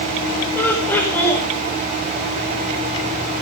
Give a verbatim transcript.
(no speech)